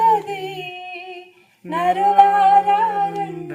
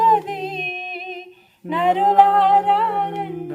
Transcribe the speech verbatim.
నరులారా